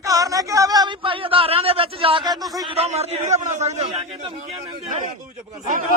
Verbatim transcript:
ਸਰਕਾਰ ਨੇ ਕਿਹਾ ਵੀ ਭਾਈ ਅਦਾਰਿਆਂ ਦੇ ਵਿੱਚ ਜਾ ਕੇ ਤੁਸੀਂ ਜਦੋਂ ਮਰਜ਼ੀ ਵੀਡੀਓ ਬਣਾ ਸਕਦੇ ਹੋ।